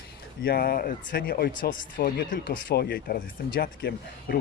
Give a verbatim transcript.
Ja cenię ojcostwo nie tylko swoje, teraz jestem dziadkiem,